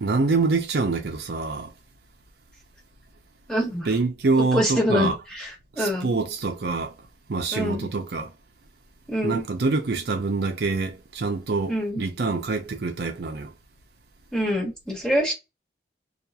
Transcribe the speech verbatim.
何でもできちゃうんだけどさ、うん。勉強ポジティブな。とか、スうん。ポーツとか、まあ仕事うん。とか、うん。なんか努力した分だけちゃんとうん。リターン返ってくるタイプなのよ。うん。それは